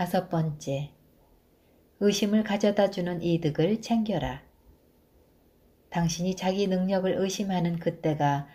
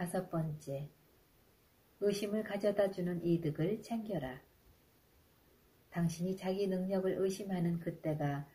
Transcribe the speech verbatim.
다섯 번째, 의심을 가져다주는 이득을 챙겨라. 당신이 자기 능력을 의심하는 그때가